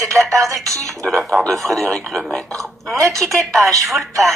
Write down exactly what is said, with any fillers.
C'est de la part de qui? De la part de Frédéric Lemaître. Ne quittez pas, je vous le passe.